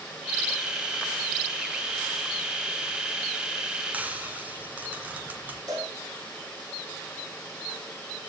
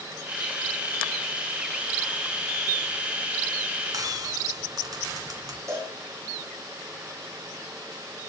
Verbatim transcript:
(no speech)